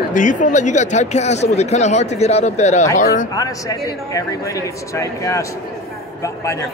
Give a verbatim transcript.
Do you feel like you got typecast, or was it kind of hard to get out of that uh, horror? I think, honestly, I think everybody gets typecast by their